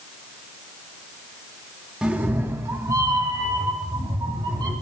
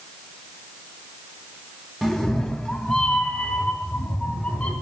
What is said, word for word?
(no speech)